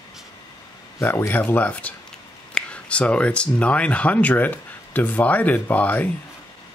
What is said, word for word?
that we have left. So it's nine hundred divided by